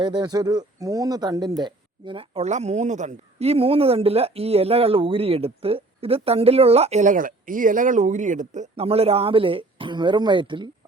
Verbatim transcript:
ഏകദേശം ഒരു മൂന്ന് തണ്ടിൻ്റെ ഇങ്ങനെ ഉള്ള മൂന്ന് തണ്ട്. ഈ മൂന്ന് തണ്ടിൽ ഈ ഇലകൾ ഊരിയെടുത്ത്, ഇത് തണ്ടിലുള്ള ഇലകൾ, ഈ ഇലകൾ ഊരിയെടുത്ത് നമ്മൾ രാവിലെ വെറും വയറ്റിൽ